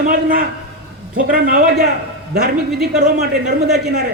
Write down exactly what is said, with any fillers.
સમાજના છોકરા નાવા ગયા ધાર્મિક વિધિ કરવા માટે નર્મદા કિનારે